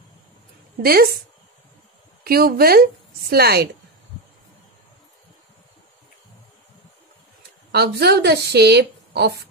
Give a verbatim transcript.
this cube will slide. Observe the shape of